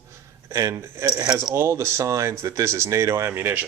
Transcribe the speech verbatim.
and it has all the signs that this is NATO ammunition.